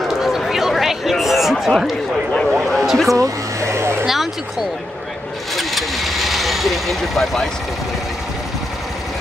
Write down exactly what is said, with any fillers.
Doesn't feel right. It's fine. Too cold? Now I'm too cold. Getting injured by bicycles lately.